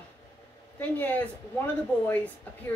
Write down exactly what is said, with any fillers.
Thing is, one of the boys appeared